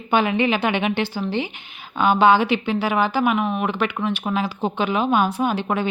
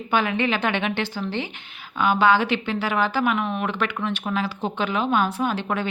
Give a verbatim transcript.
తిప్పాలండి, లేకపోతే అడగంటేస్తుంది. బాగా తిప్పిన తర్వాత మనం ఉడకబెట్టుకుని ఉంచుకున్న కుక్కర్లో మాంసం అది కూడా